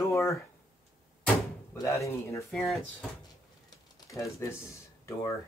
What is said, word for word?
door without any interference, because this door